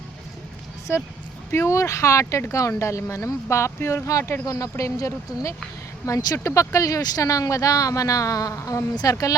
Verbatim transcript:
So pure హార్టెడ్గా ఉండాలి. మనం బాగా ప్యూర్ హార్టెడ్గా ఉన్నప్పుడు ఏం జరుగుతుంది, మన చుట్టుపక్కల చూస్తున్నాం కదా, మన సర్కిల్